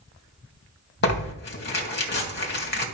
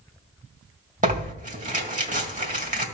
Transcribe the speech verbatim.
(no speech)